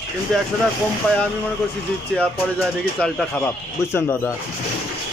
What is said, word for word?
কিন্তু একশো টাকা কম পাই আমি মনে করছি দিচ্ছি, আর পরে যায় দেখি চালটা খারাপ, বুঝছেন দাদা।